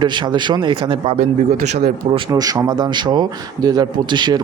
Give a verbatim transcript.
suggestion এখানে পাবেন বিগত সালের প্রশ্ন সমাধান সহ দুই হাজার পঁচিশের